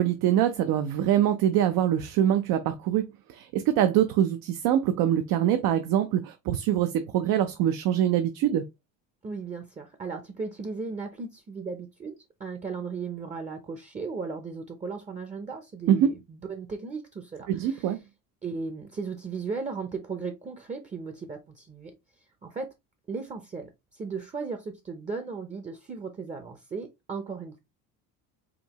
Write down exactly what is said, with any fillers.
Lis tes notes, ça doit vraiment t'aider à voir le chemin que tu as parcouru. Est-ce que tu as d'autres outils simples, comme le carnet par exemple, pour suivre ses progrès lorsqu'on veut changer une habitude? Oui, bien sûr. Alors, tu peux utiliser une appli de suivi d'habitude, un calendrier mural à cocher ou alors des autocollants sur l'agenda. C'est Mmh. des bonnes techniques, tout cela. Ludique, ouais. Et ces outils visuels rendent tes progrès concrets puis motivent à continuer. En fait, l'essentiel, c'est de choisir ce qui te donne envie de suivre tes avancées, encore une